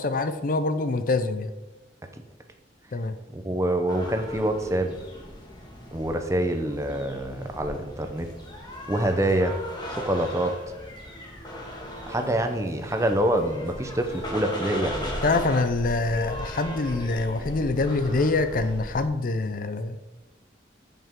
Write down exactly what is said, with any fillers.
بس انا عارف ان هو برضه ملتزم يعني. اكيد اكيد. تمام. و- وكان في واتساب ورسائل على الانترنت وهدايا شوكولاتات، حاجه يعني حاجه اللي هو مفيش طفل في اولى ابتدائي يعني. تعرف انا ال- الحد الوحيد اللي جاب لي هدية كان حد